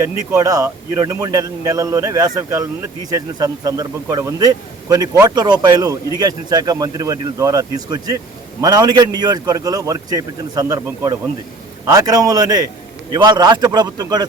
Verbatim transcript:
అన్నీ కూడా ఈ రెండు మూడు నెల నెలల్లోనే వేసవి కాలంలో తీసేసిన సందర్భం కూడా ఉంది. కొన్ని కోట్ల రూపాయలు ఇరిగేషన్ శాఖ మంత్రివర్యుల ద్వారా తీసుకొచ్చి మన అవనిగడ్డ నియోజకవర్గంలో వర్క్ చేయించిన సందర్భం కూడా ఉంది. ఆ క్రమంలోనే ఇవాళ రాష్ట్ర ప్రభుత్వం కూడా